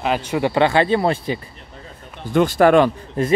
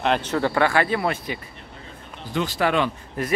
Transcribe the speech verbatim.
Отсюда проходи мостик с двух сторон.